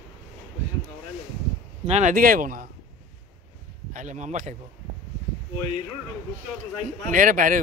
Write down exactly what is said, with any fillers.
না না এদিকে আইব না আইলে মামলা খাইব বাইরে